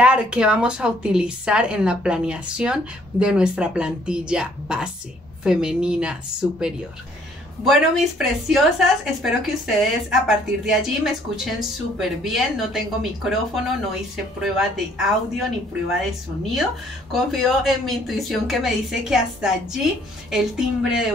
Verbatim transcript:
que vamos a utilizar en la planeación de nuestra plantilla base femenina superior. Bueno, mis preciosas, espero que ustedes a partir de allí me escuchen súper bien. No tengo micrófono, no hice prueba de audio ni prueba de sonido. Confío en mi intuición que me dice que hasta allí el timbre de